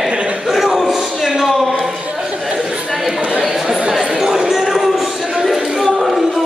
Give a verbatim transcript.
Ruszcie no!